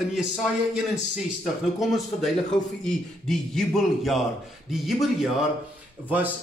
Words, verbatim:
In Jesaja een en sestig, nou kom ons verduidelik gou vir u die jubeljaar. Die jubeljaar was